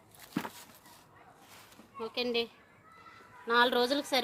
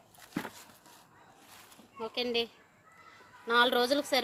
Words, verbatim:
okay అండి, నాలుగు రోజులకు సరి